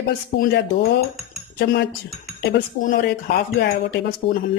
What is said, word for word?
table spoon जो है दो चम्मच टेबल स्पून और एक हाफ जो है वो टेबल स्पून हमने